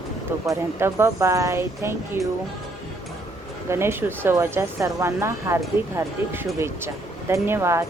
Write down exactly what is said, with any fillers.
तोपर्यंत bye. Thank you. Ganesh उत्सवाच्या सर्वांना हार्दिक हार्दिक शुभेच्छा. धन्यवाद.